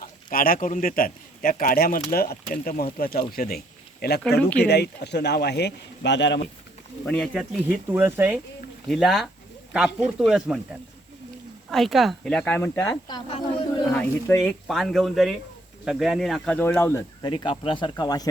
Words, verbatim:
काढा करून देतात, त्या काढ्यामधलं अत्यंत महत्त्वाचं औषध आहे. याला कडू किराईत असं नाव आहे बाजारामध्ये. पण याच्यातली ही तुळस आहे, हिला कापूर तुळस म्हणतात. ऐका, हिला काय म्हणतात? हां, हिचं एक पान घेऊन जरी सगळ्यांनी नाकाजवळ लावलं तरी कापरासारखा वास